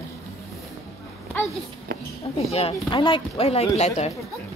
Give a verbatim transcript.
I'll just. Okay, yeah. I like I like leather.